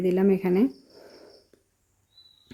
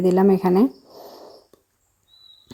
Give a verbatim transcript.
দিলাম এখানে।